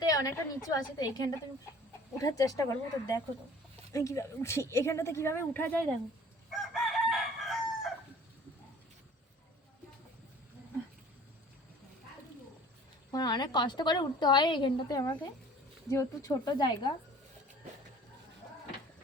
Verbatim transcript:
অনেকটা নিচু আছে, তো এইখানটাতে উঠার চেষ্টা করবো। তো দেখো তো আমি কীভাবে উঠি, এখানটাতে কীভাবে উঠা যায় দেখো। অনেক কষ্ট করে উঠতে হয় এইখানটাতে আমাকে, যেহেতু ছোট জায়গা।